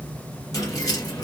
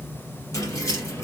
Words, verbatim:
(no speech)